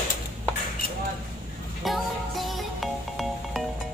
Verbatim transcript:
(no speech)